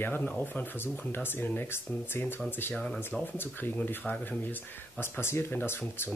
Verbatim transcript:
Milliardenaufwand versuchen, das in den nächsten zehn, zwanzig Jahren ans Laufen zu kriegen. Und die Frage für mich ist, was passiert, wenn das funktioniert?